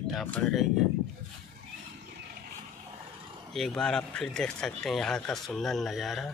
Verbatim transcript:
सीताफल रही है। एक बार आप फिर देख सकते हैं यहाँ का सुंदर नज़ारा।